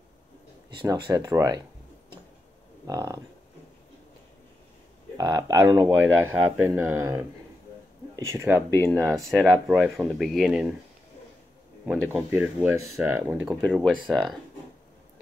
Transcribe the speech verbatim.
It's now set right. Uh, uh, I don't know why that happened. Uh, it should have been uh, set up right from the beginning when the computer was uh, when the computer was uh,